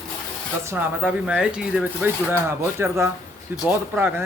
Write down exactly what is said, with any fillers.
ਦੱਸਣਾ। ਮੈਂ ਤਾਂ ਵੀ ਮੈਂ ਇਹ ਚੀਜ਼ ਦੇ ਵਿੱਚ ਬਈ ਜੁੜਿਆ ਹਾਂ ਬਹੁਤ ਚਿਰ ਦਾ, ਵੀ ਬਹੁਤ ਭਰਾ ਕਹਿੰਦੇ